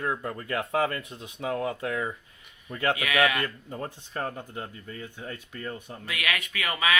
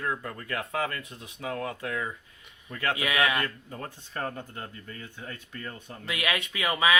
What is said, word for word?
But we got five inches of snow out there. We got the yeah. W. No, what's this called? Not the W B. It's the H B O something. The H B O Max.